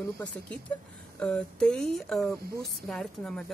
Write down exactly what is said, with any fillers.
lupą sakyti, tai bus vertinama